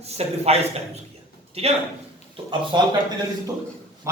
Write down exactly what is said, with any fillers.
Sacrifice का use किया, ठीक है ना। तो अब सॉल्व करते हैं जल्दी से। तो